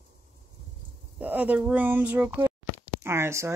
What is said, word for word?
the other rooms real quick. Alright, so